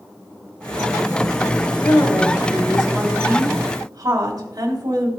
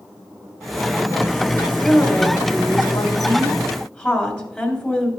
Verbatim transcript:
Hot, and for the